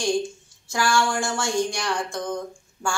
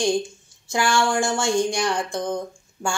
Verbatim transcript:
श्रावण महिन्यात